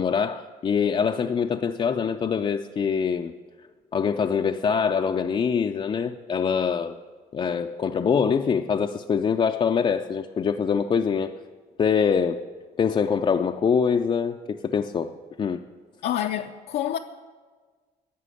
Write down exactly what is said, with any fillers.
namorar. E ela é sempre muito atenciosa, né? Toda vez que alguém faz aniversário, ela organiza, né? Ela é, compra bolo, enfim, faz essas coisinhas, eu acho que ela merece. A gente podia fazer uma coisinha. Você pensou em comprar alguma coisa? O que que você pensou? Hum. Olha, como